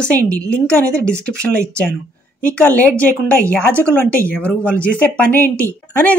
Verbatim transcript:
చూసేయండి, లింక్ అనేది డిస్క్రిప్షన్ లో ఇచ్చాను. ఇక లేట్ చేయకుండా యాజకులు అంటే ఎవరు, వాళ్ళు చేసే పని ఏంటి అనేది